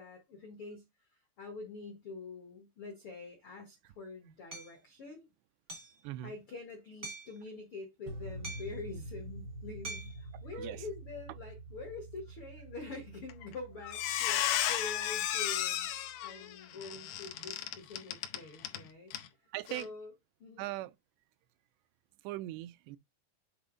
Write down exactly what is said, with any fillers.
that if in case I would need to, let's say, ask for direction, Mm-hmm. I can at least communicate with them very simply. Where Yes. is the like where is the train that I can go back to to ride to when I'm going to this specific place, right? I think So mhm, uh for me,